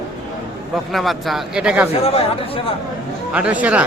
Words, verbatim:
বকনা বাচ্চা, এটা গাভী হাটের সেরা।